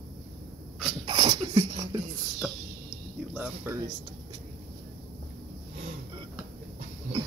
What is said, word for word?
Stop it. Stop. You laugh first.